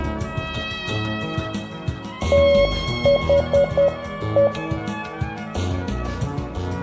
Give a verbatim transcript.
(no speech)